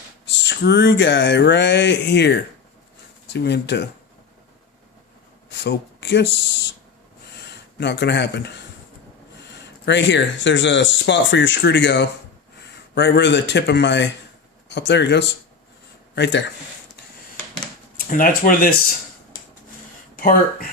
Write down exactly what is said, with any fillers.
screw guy right here. See if we can to focus. Not gonna happen. Right here, there's a spot for your screw to go. Right where the tip of my, up there it goes. Right there. And that's where this part